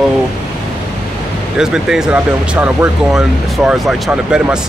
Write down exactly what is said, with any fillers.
So there's been things that I've been trying to work on as far as like trying to better myself.